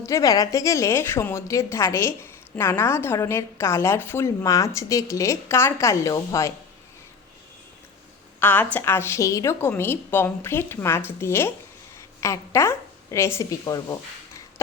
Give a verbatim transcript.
সমুদ্রে বেড়াতে গেলে সমুদ্রের ধারে নানা ধরনের কালারফুল মাছ দেখলে কার কার লোভ হয়। আজ আর সেই রকমই পমফ্রেট মাছ দিয়ে একটা রেসিপি করব।